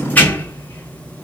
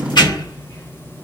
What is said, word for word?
(no speech)